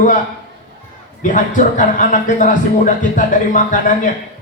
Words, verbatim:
Dua, dihancurkan anak generasi muda kita dari makanannya.